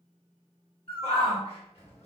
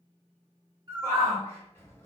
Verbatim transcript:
Fuck!